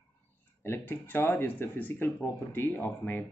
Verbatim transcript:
Electric charge is the physical property of matter.